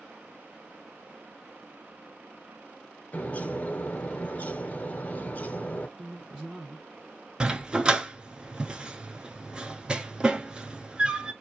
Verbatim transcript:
Job.